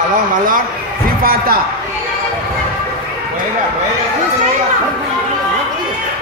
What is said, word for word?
Balón, balón, sin falta. Juega, juega.